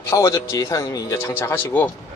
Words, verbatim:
파워접지 사장님이 이제 장착하시고